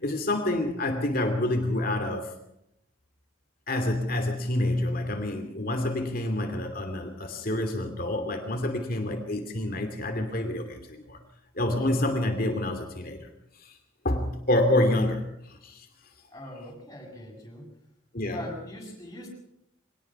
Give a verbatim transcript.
It's just something I think I really grew out of as a as a teenager. Like, I mean, once I became like an, an, a serious adult, like once I became like eighteen, nineteen, I didn't play video games anymore. That was only something I did when I was a teenager or or younger. Oh, okay, I get you. Yeah. But you, s- you